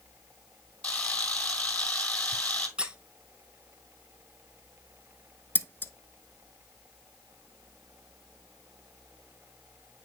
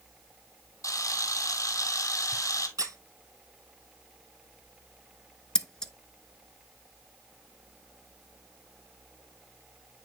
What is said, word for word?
(no speech)